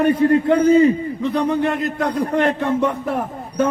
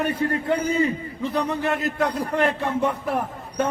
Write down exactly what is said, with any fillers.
نشي کړی نو زمونږه کې تکلیف کم وخت